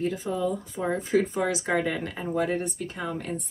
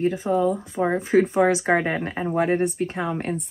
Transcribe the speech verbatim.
beautiful for Fruit Forest garden and what it has become in